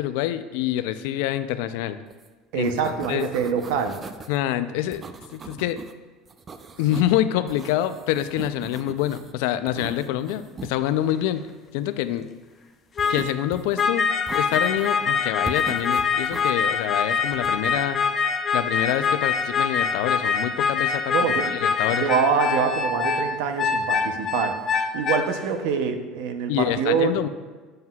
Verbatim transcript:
Uruguay y reside internacional. Exacto, Entonces, de local. Nada, es, es que muy complicado, pero es que el Nacional es muy bueno. O sea, Nacional de Colombia está jugando muy bien. Siento que, que el segundo puesto está reñido, aunque Bahía también hizo que, o sea, Bahía es como la primera, la primera vez que participa en Libertadores, o muy pocas veces ha participado en Libertadores. Lleva, lleva como más de treinta años sin participar. Igual pues creo que en el y partido... Y está yendo